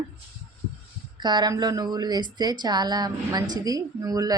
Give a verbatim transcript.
కారంలో నువ్వులు వేస్తే చాలా మంచిది. నువ్వులు